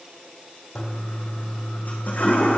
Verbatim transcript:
(no speech)